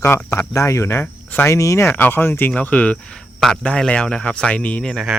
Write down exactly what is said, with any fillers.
ก็ตัดได้อยู่นะไซส์นี้เนี่ยเอาเข้าจริงๆแล้วคือตัดได้แล้วนะครับไซส์นี้เนี่ยนะฮะ